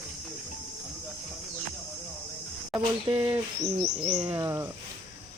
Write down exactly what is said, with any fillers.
বলতে